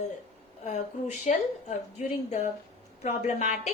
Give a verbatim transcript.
uh, crucial uh, during the problematic